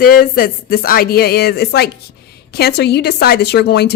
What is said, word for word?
this, that's this idea is, it's like Cancer, you decide that you're going to